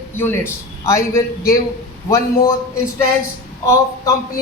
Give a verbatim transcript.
units. I will give one more instance of company